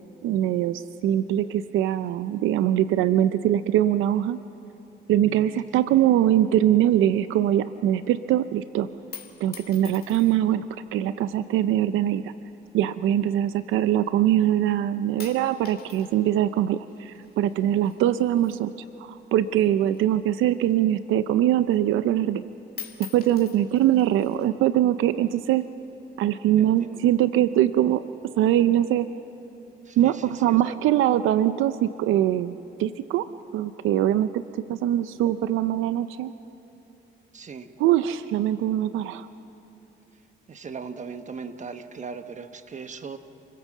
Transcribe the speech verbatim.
medio simple que sea, digamos, literalmente si la escribo en una hoja, pero mi cabeza está como interminable, es como ya, me despierto, listo, tengo que tender la cama, bueno, para que la casa esté medio ordenadita. Ya, voy a empezar a sacar la comida de la nevera para que se empiece a descongelar, para tener las doce de almuerzo ocho, porque igual tengo que hacer que el niño esté comido antes de llevarlo al jardín. Después tengo que conectarme al arreo, después tengo que, entonces, al final siento que estoy como, ¿sabes? No sé, no, o sea, más que el agotamiento psico- eh, físico, porque obviamente estoy pasando súper la mala noche, Sí, uy, la mente no me para. es el agotamiento mental, claro, pero es que eso